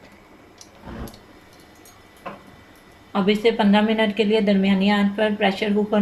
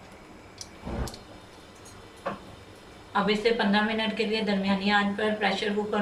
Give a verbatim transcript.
अब इसे पंद्रह मिनट के लिए दरमियानी आंच पर प्रेशर कुकर